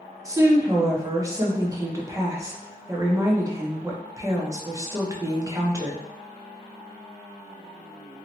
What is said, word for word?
Soon, however, something came to pass that reminded him what perils were still to be encountered.